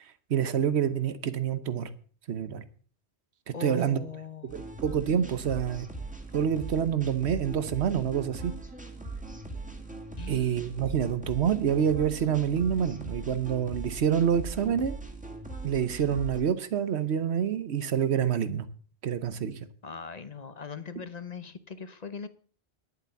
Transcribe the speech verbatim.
y le salió que, le tenía, que tenía un tumor cerebral. Te estoy hablando de Oh, poco tiempo, o sea, todo lo que te estoy hablando en dos meses, en dos semanas, una cosa así. Y imagínate, un tumor y había que ver si era maligno o maligno. Y cuando le hicieron los exámenes, le hicieron una biopsia, la abrieron ahí y salió que era maligno, que era cancerígeno. ay no. ¿A dónde, perdón, me dijiste que fue que le...